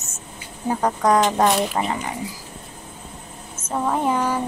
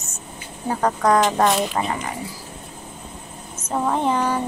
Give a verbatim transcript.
nakakabawi pa naman. So, ayan.